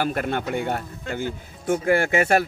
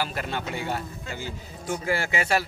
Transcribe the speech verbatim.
काम करना पड़ेगा तभी। तो कैसा